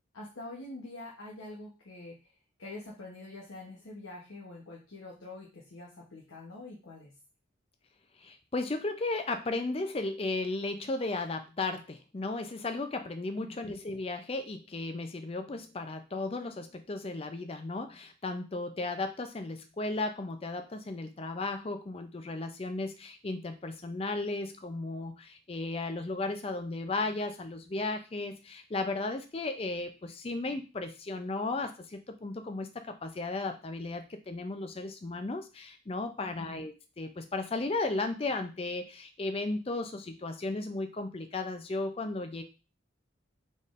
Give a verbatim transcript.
Hasta hoy en día, ¿hay algo que que hayas aprendido, ya sea en ese viaje o en cualquier otro y que sigas aplicando? ¿Y cuál es? Pues yo creo que aprendes el el hecho de adaptarte, ¿no? Ese es algo que aprendí mucho en ese viaje y que me sirvió, pues, para todos los aspectos de la vida, ¿no? Tanto te adaptas en la escuela, como te adaptas en el trabajo, como en tus relaciones interpersonales, como, eh, a los lugares a donde vayas, a los viajes. La verdad es que, eh, pues sí me impresionó hasta cierto punto como esta capacidad de adaptabilidad que tenemos los seres humanos, ¿no? Para, este, pues, para salir adelante ante eventos o situaciones muy complicadas. Yo cuando llegué